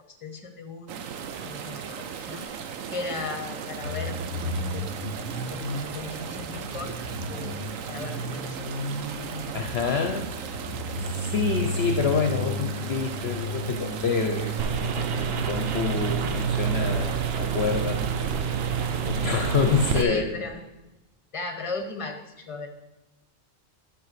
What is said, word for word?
extensión de Google que era para ver Ajá. Sí, sí, pero bueno, sí, yo, yo te conté de que con Google funciona a cuerda. Entonces. Sí, pero. Nada, pero última, qué sé yo, a ver.